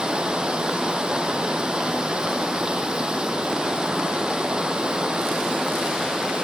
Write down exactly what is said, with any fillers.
(no speech)